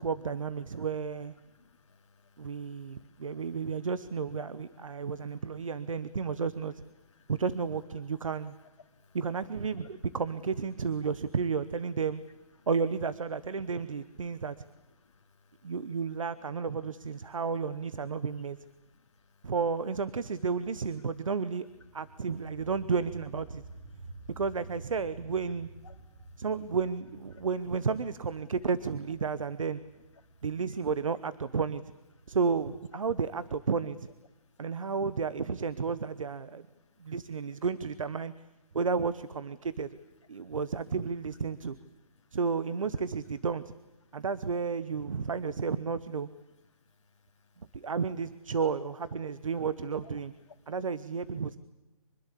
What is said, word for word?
work dynamics where we we, we, we are just, you know, we are, we, I was an employee, and then the thing was just not was just not working. You can you can actually be communicating to your superior, telling them, or your leaders rather, telling them the things that you, you lack and all of those things, how your needs are not being met. For in some cases they will listen, but they don't really active, like they don't do anything about it. Because like I said, when some when when when something is communicated to leaders and then they listen but they don't act upon it. So how they act upon it and then how they are efficient towards that they are listening is going to determine whether what you communicated was actively listened to. So in most cases they don't. And that's where you find yourself not, you know, having this joy or happiness doing what you love doing. And that's why you hear people